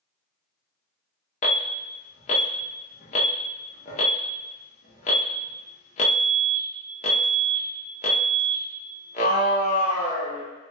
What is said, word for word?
(no speech)